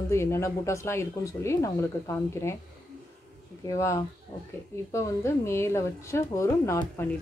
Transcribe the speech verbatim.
வந்து என்னென்ன பூட்டாஸ்லாம் இருக்குன்னு சொல்லி நான் உங்களுக்கு காமிக்கிறேன். ஓகேவா? ஓகே, இப்போ வந்து மேலே வச்சு ஒரு நாட் பண்ணி